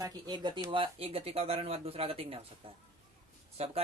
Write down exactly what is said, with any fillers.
कि एक गति हुआ, एक गति का उदाहरण हुआ, दूसरा गति नहीं हो सकता। सबका